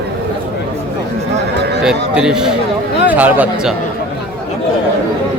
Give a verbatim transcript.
তেত্রিশ ষাঁড় বাচ্চা।